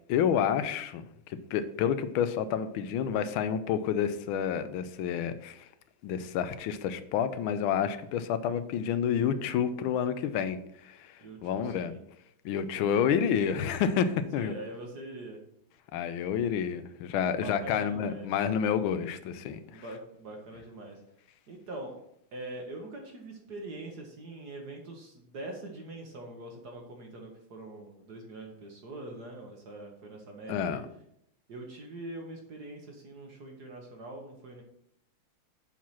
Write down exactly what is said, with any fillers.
Eu acho que, pe- pelo que o pessoal tá me pedindo, vai sair um pouco desse, desse, desses artistas pop, mas eu acho que o pessoal tava pedindo U dois pro ano que vem. YouTube, Vamos ver. sim. U dois eu iria. Sim, aí você iria. Aí eu iria. Já, já cai Bacana no me- demais. mais no meu gosto, assim. Ba- bacana demais. Então, é, eu nunca tive experiência assim em eventos dessa dimensão, igual você estava comentando que foram dois milhões de pessoas, né? Essa, foi nessa média aí. É. Eu tive uma experiência assim num show internacional, não foi